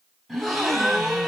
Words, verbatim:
(no speech)